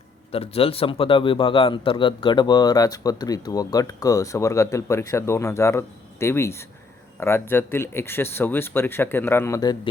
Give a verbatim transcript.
तर जलसंपदा विभागाअंतर्गत गट ब राजपत्रित व गट क संवर्गातील परीक्षा दोन हजार तेवीस राज्यातील एकशे सव्वीस परीक्षा केंद्रांमध्ये